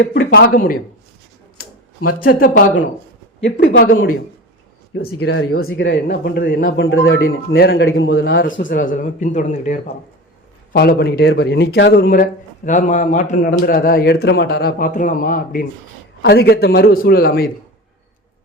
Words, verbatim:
எப்படி பார்க்க முடியும்? மச்சத்தை பார்க்கணும். எப்படி பார்க்க முடியும்? யோசிக்கிறார் யோசிக்கிறார் என்ன பண்ணுறது என்ன பண்ணுறது அப்படின்னு. நேரம் கிடைக்கும் போதெல்லாம் ரசூல் ஸல்லல்லாஹு அலைஹி வஸல்லம் பின்தொடர்ந்துக்கிட்டே இருப்பாங்க, ஃபாலோ பண்ணிக்கிட்டே இருப்பார். என்னைக்காவது ஒரு முறை ஏதாவது மா மாற்றம் நடந்துடாதா, எடுத்துட மாட்டாரா, பார்த்துடலாமா அப்படின்னு. அதுக்கேற்ற மாதிரி ஒரு சூழல் அமையுது.